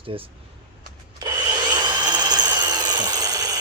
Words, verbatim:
This.